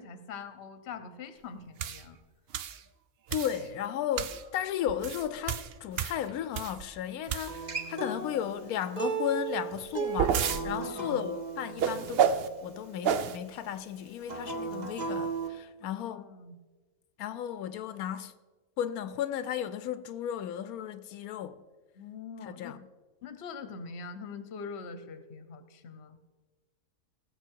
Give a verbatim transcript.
才三欧，价格非常便宜啊。对，然后但是有的时候它主菜也不是很好吃，因为它它可能会有两个荤两个素嘛，然后素的我看一般都我都没没太大兴趣，因为它是那个 vegan， 然后然后我就拿荤的荤的，它有的时候猪肉，有的时候是鸡肉，哦、它这样。那做的怎么样？他们做肉的水平好吃吗？